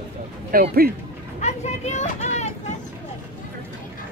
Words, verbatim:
L P.